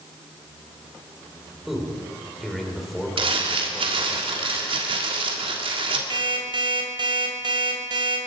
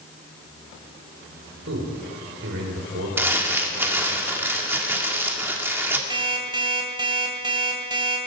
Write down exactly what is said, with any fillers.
Boo, hearing the foreboding